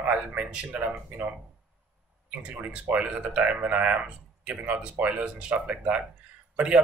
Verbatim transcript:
I'll mention that I'm, you know, including spoilers at the time when I am giving out the spoilers and stuff like that. But yeah,